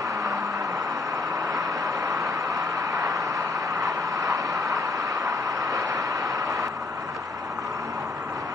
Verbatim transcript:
(no speech)